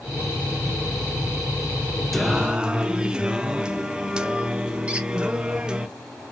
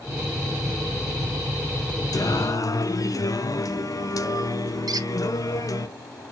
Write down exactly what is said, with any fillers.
(no speech)